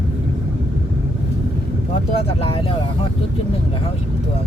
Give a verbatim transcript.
พอตัวกัดลายแล้วล่ะฮอดจุดจุดหนึ่งแล้วเขาอิ่มตัว